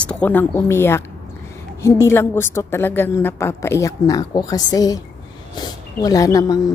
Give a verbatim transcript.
gusto ko nang umiyak. Hindi lang gusto, talagang napapaiyak na ako kasi wala namang